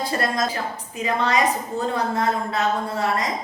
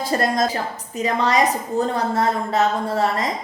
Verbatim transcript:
അക്ഷരങ്ങൾ സ്ഥിരമായ സുക്കൂന് വന്നാൽ ഉണ്ടാകുന്നതാണ്